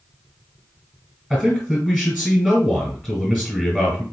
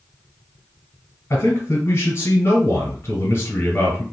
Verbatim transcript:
I think that we should see no one till the mystery about